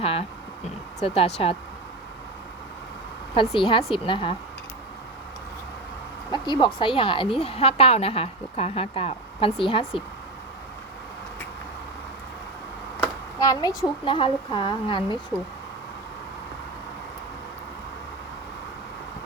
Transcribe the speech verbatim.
นะคะสตาร์ชัดพันสี่ห้าสิบนะคะเมื่อกี้บอกไซส์อย่างอันนี้ห้าเก้านะคะลูกค้าห้าเก้าพันสี่ห้าสิบงานไม่ชุบนะคะลูกค้างานไม่ชุบ